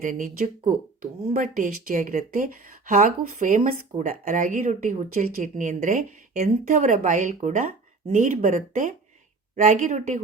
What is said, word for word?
ನಿಜಕ್ಕೂ ತುಂಬ ಟೇಸ್ಟಿಯಾಗಿರುತ್ತೆ ಹಾಗೂ ಫೇಮಸ್ ಕೂಡ. ರಾಗಿ ರೊಟ್ಟಿ ಹುಚ್ಚೆಳ್ಳು ಚಟ್ನಿ ಅಂದರೆ ಎಂಥವರ ಬಾಯಲ್ಲಿ ಕೂಡ ನೀರು ಬರುತ್ತೆ. ರಾಗಿ ರೊಟ್ಟಿ